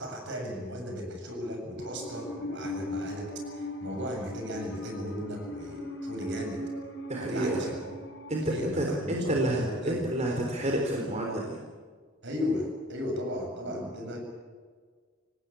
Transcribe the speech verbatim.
طبعا تعمل مقدم كشغلك ودراستك وقاعده معانا. الموضوع محتاج يعني محتاج مجهود وشغل جامد. دي حقيقة. انت انت انت اللي هت- انت اللي هتتحرق في المعادله دي. ايوه ايوه طبعا طبعا انت